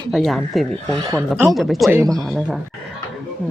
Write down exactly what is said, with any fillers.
สยามสิริมงคลเราเพิ่งจะไปเจอมานะคะ